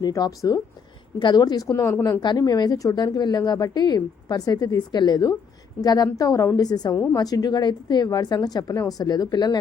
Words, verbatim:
నీ టాప్స్. ఇంకా అది కూడా తీసుకుందాం అనుకున్నాం, కానీ మేమైతే చూడడానికి వెళ్ళాం కాబట్టి పర్స్ అయితే తీసుకెళ్ళలేదు. ఇంకా అదంతా ఒక రౌండ్ వేసేసాము. మా చింటుగాడు అయితే వాడి సంగతి చెప్పనే అవసరం లేదు. పిల్లల్ని